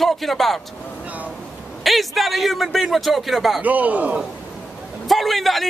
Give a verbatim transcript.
talking about? No. Is that a human being we're talking about? No. Following that